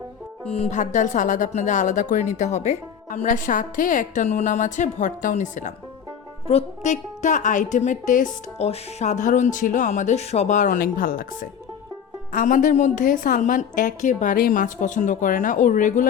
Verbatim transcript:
ভাত ডাল সালাদ আপনাদের আলাদা করে নিতে হবে। আমরা সাথে একটা নোনা মাছের ভর্তাও নিয়েছিলাম। প্রত্যেকটা আইটেমের টেস্ট অসাধারণ ছিল, আমাদের সবার অনেক ভালো লাগছে। আমাদের মধ্যে সালমান একেবারেই মাছ পছন্দ করে না, ও রেগুলার